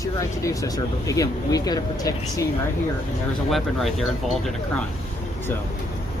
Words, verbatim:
It's your right to do so, sir, but again, we've got to protect the scene right here, and there's a weapon right there involved in a crime. So